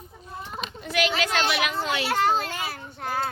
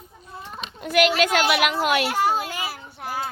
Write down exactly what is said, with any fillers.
Sa English sa balanghoy.